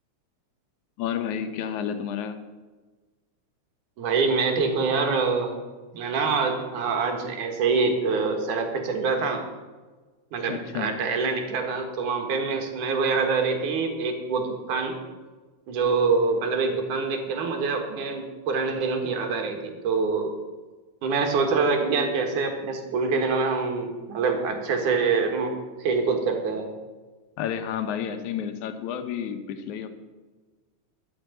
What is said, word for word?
और भाई क्या हाल है तुम्हारा? भाई मैं ठीक हूँ यार। अ, मैं ना अ, आज ऐसे ही एक अ, सड़क पे चल रहा था। मतलब अच्छा। अ, टहलने निकला था तो वहां पे मैं मेरे को याद आ रही थी एक वो दुकान जो मतलब एक दुकान देख के ना मुझे अपने पुराने दिनों की याद आ रही थी। तो मैं सोच रहा था कि यार कैसे अपने स्कूल के दिनों में हम मतलब अच्छे से अम, खेल कूद करते थे। अरे हाँ भाई, ऐसे ही मेरे साथ हुआ अभी पिछले ही हफ्ते।